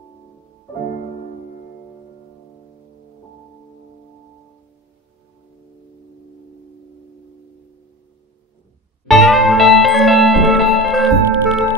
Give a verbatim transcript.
(no speech)